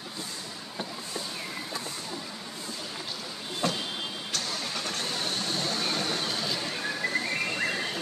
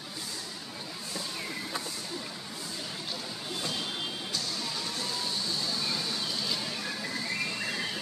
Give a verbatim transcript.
(no speech)